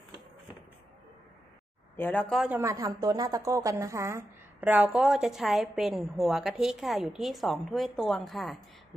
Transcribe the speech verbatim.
เดี๋ยวเราก็จะมาทำตัวหน้าตะโก้กันนะคะเราก็จะใช้เป็นหัวกะทิค่ะอยู่ที่สองถ้วยตวงค่ะ